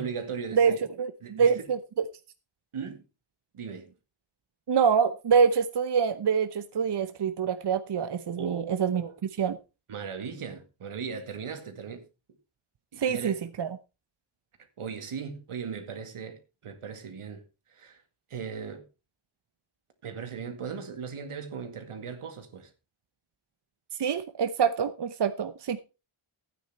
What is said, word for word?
obligatorio. De, de hecho, de, de hecho de... ¿Mm? Dime. No, de hecho estudié, de hecho estudié escritura creativa, esa es mi, esa es mi profesión. Maravilla, maravilla. ¿Terminaste? ¿Termin... Sí, sí, sí, claro. Oye, sí, oye, me parece, me parece bien. Eh, me parece bien. Podemos la siguiente vez como intercambiar cosas, pues. Sí, exacto, exacto, sí.